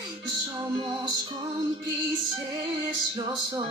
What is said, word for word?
Somos cómplices los dos.